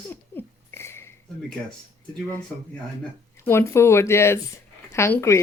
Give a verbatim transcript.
Let me guess. Did you run some? Yeah, I know. One food, yes. Hungry.